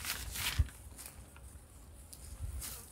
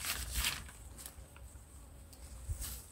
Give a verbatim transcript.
(no speech)